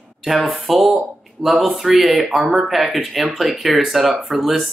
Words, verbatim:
to have a full level three A armored package and plate carrier setup for list